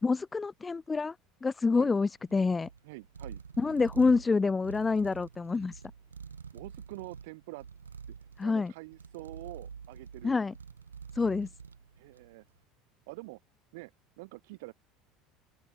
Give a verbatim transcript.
もずくの天ぷらがすごい美味しくて、はい、はい。なんで本州でも売らないんだろうって思いました。もずくの天ぷらって、あのはい。海藻を揚げてる。はい。そうです。へえ。あ、でも、ね、なんか聞いたら